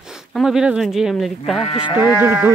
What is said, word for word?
Ama biraz önce yemledik, daha hiç doydurdu.